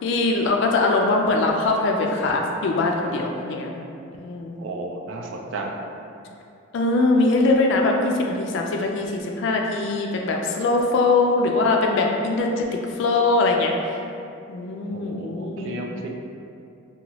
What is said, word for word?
ที่เราก็จะอารมณ์ว่าเหมือนเราเข้า private class อยู่บ้านคนเดียวอย่างเงี้ยอืมโอ้น่าสนจังเออมีให้เลือกด้วยนะแบบยี่สิบนาทีสามสิบนาทีสี่สิบห้านาทีเป็นแบบ slow flow หรือว่าเป็นแบบ energetic flow อะไรเงี้ยอืมอืโอเคโอเคม